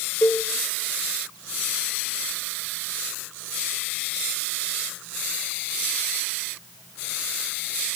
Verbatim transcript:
(no speech)